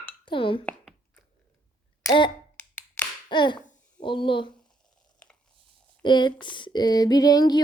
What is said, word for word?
Tamam. E, e, Allah. Evet. E, bir rengi